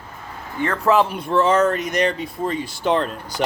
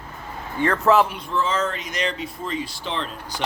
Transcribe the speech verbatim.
Your problems were already there before you started. So